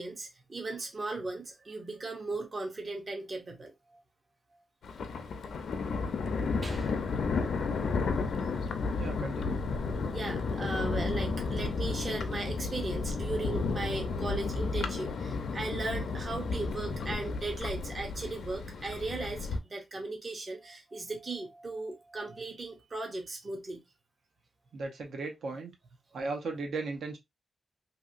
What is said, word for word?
even small ones, you become more confident and capable. Yeah, continue. Yeah, uh, well, like let me share my experience during my college internship. I learned how teamwork and deadlines actually work. I realized that communication is the key to completing projects smoothly. That's a great point. I also did an internship